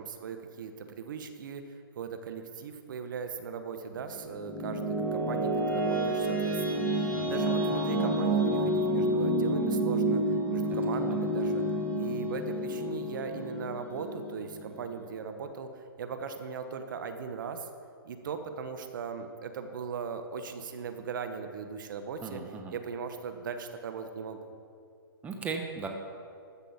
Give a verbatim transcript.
свои какие-то привычки, какой-то коллектив появляется на работе, да, с э, каждой компанией, где ты работаешь, соответственно. Даже вот внутри компании переходить между отделами сложно, между командами даже. И по этой причине я именно работу, то есть компанию, где я работал, я пока что менял только один раз. И то потому, что это было очень сильное выгорание на предыдущей работе. Мгм, мгм. Я понимал, что дальше так работать не могу. Окей, да.